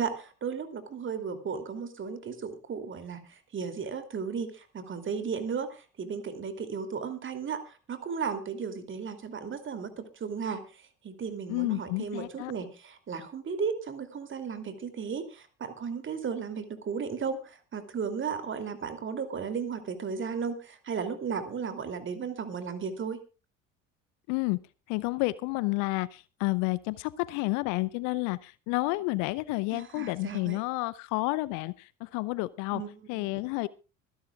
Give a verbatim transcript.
Dạ, đôi lúc nó cũng hơi bừa bộn, có một số những cái dụng cụ, gọi là, thìa dĩa các thứ đi, và còn dây điện nữa. Thì bên cạnh đấy cái yếu tố âm thanh á, nó cũng là cái điều gì đấy làm cho bạn mất rất là mất tập trung ha. Thế thì mình muốn Ừm, hỏi chính thêm một xác chút đó. này, là không biết ấy, trong cái không gian làm việc như thế ấy, bạn có những cái giờ làm việc được cố định không? Và thường á, gọi là, bạn có được, gọi là, linh hoạt về thời gian không? Hay là lúc nào cũng là, gọi là, đến văn phòng và làm việc thôi? Ừm, thì công việc của mình là, ờ, về chăm sóc khách hàng á bạn, cho nên là nói mà để cái thời gian cố À, định ra thì vậy. nó khó đó bạn, nó không có được đâu. Ừm. Thì cái thời